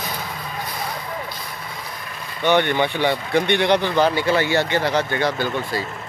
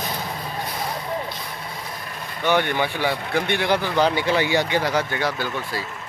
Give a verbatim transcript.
लो जी माशाल्लाह गंदी जगह तो बाहर निकल आई है, आगे लगा जगह बिल्कुल सही।